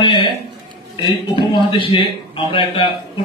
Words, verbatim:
এই উপমহাদেশে আমরা একটা